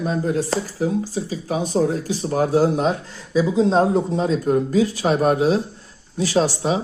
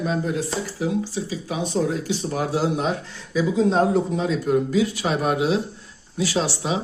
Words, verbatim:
Hemen böyle sıktım. Sıktıktan sonra iki su bardağı nar ve bugün narlı lokumlar yapıyorum. Bir çay bardağı nişasta,